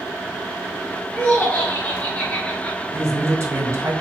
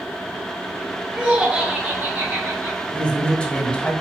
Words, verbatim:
He's a new twin type.